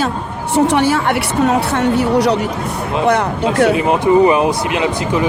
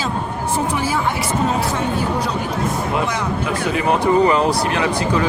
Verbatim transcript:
sont en lien avec ce qu'on est en train de vivre aujourd'hui. Voilà. Donc, absolument euh... tout, hein, aussi bien la psychologie.